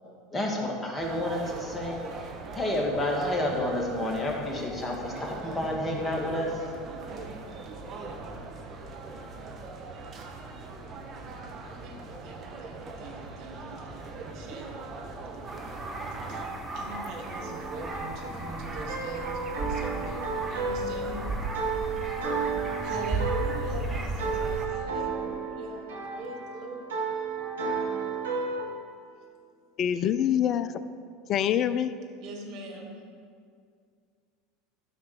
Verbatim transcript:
That's what I wanted to say. Hey everybody, how y'all doing this morning? I appreciate y'all for stopping by and hanging out with us. Hallelujah. Can you hear me? Yes, ma'am.